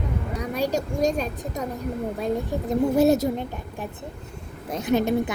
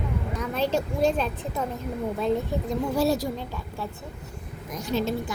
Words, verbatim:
আমার এটা উড়ে যাচ্ছে, তো আমি এখানে মোবাইল রেখে মোবাইলের জন্য টাটকাচ্ছে, তো এখানে আমি